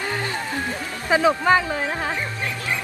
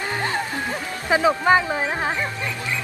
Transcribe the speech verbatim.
สนุกมากเลยนะคะ